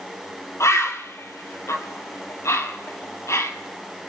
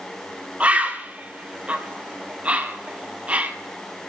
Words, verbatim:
(no speech)